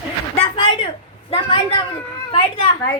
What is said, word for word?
the fight the fight the fight the fight